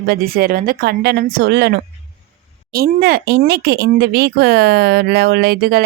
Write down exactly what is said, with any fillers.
நீதிபதி சார் வந்து கண்டனம் சொல்லணும். இந்த இன்னைக்கு இந்த வீக்கில் உள்ள இதுகளை